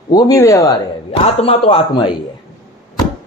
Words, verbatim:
वो भी व्यवहार है। अभी आत्मा तो आत्मा ही है।